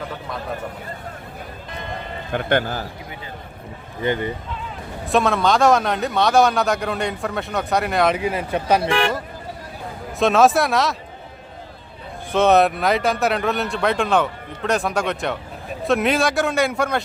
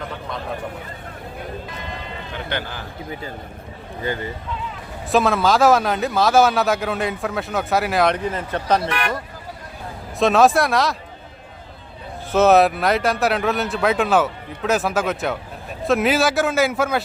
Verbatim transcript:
మాట్లాడతాం కరెక్టేనా? ఏది సో మనం మాధవ్ అన్న అండి, మాధవ్ అన్న దగ్గర ఉండే ఇన్ఫర్మేషన్ ఒకసారి నేను అడిగి నేను చెప్తాను మీకు. సో నమస్తే అన్న. సో నైట్ అంతా రెండు రోజుల నుంచి బయట ఉన్నావు, ఇప్పుడే సంతకు వచ్చావు. సో నీ దగ్గర ఉండే ఇన్ఫర్మేషన్